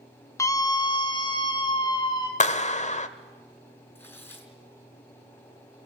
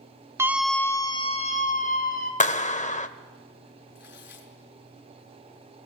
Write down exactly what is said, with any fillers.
(no speech)